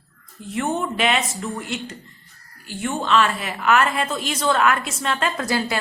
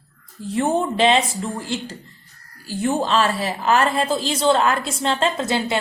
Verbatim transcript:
You dash do it, you are है, are है तो इज और आर किस में आता है? Present tense